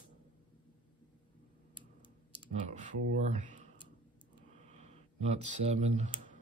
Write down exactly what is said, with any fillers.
not four, not seven.